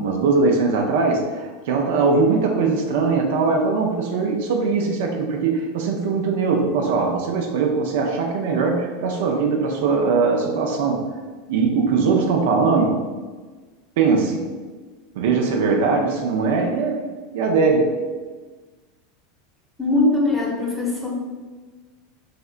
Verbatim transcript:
umas duas eleições atrás, que ela, ela ouviu muita coisa estranha e tal, ela falou, não, professor, e sobre isso, isso e aquilo, porque eu sempre fui muito neutro. Eu falei assim, ó, você vai escolher o que você achar que é melhor para a sua vida, para a sua uh, situação. E o que os outros estão falando, pense, veja se é verdade, se não é, e adere. Muito obrigada, professor.